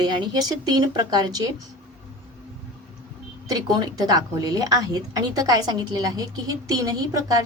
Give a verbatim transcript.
आणि हे असे तीन प्रकारचे त्रिकोण इथं दाखवलेले आहेत आणि इथं काय सांगितलेलं आहे की हे तीनही प्रकार